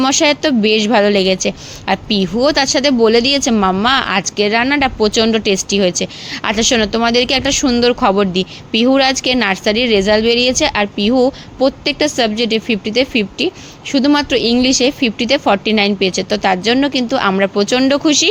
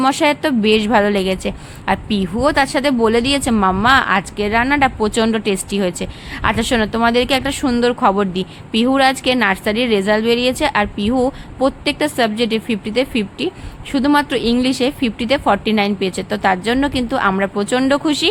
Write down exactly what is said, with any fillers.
মশাইয়ের তো বেশ ভালো লেগেছে। আর পিহুও তার সাথে বলে দিয়েছে, মাম্মা আজকের রান্নাটা প্রচণ্ড টেস্টি হয়েছে। আচ্ছা শোনো, তোমাদেরকে একটা সুন্দর খবর দিই, পিহুর আজকে নার্সারির রেজাল্ট বেরিয়েছে আর পিহু প্রত্যেকটা সাবজেক্টে ফিফটিতে ফিফটি, শুধুমাত্র ইংলিশে ফিফটিতে ফর্টি নাইন পেয়েছে। তো তার জন্য কিন্তু আমরা প্রচণ্ড খুশি।